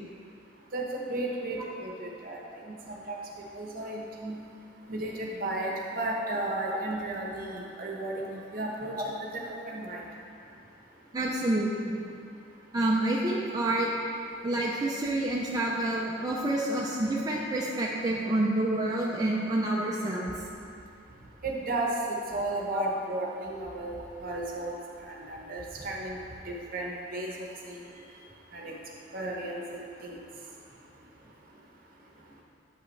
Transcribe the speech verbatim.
That's a great way to put it. I think sometimes people are intimidated by it, but uh, it can really rewarding if you approach it with an open mind. Absolutely. Um, I think art, like history and travel, offers us different perspective on the world and on ourselves. It does. It's all about broadening our horizons and understanding different ways of seeing and experiencing things.